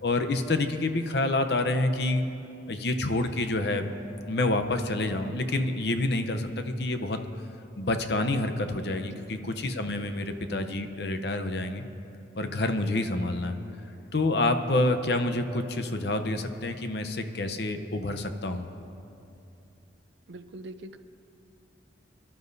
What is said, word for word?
और इस तरीके के भी ख़्यालात आ रहे हैं कि ये छोड़ के जो है मैं वापस चले जाऊँ। लेकिन ये भी नहीं कर सकता क्योंकि ये बहुत बचकानी हरकत हो जाएगी क्योंकि कुछ ही समय में मेरे पिताजी रिटायर हो जाएँगे और घर मुझे ही सँभालना है। तो आप अ, क्या मुझे कुछ सुझाव दे सकते हैं कि मैं इससे कैसे उभर सकता हूँ? बिल्कुल देखिए क